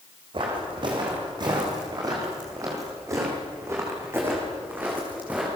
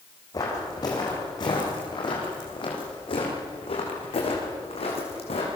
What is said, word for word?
(no speech)